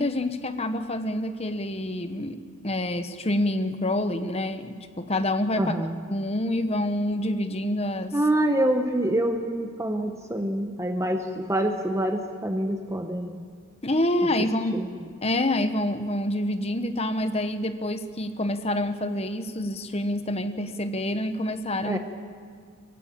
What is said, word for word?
Muita gente que acaba fazendo aquele é, streaming crawling, né? Tipo, cada um vai pagando com Aham. um e vão dividindo as. Ah, eu vi, eu vi falar disso aí. Aí mais várias, várias famílias podem É, aí vão, assistir. é, aí vão, vão dividindo e tal, mas daí depois que começaram a fazer isso, os streamings também perceberam e começaram É,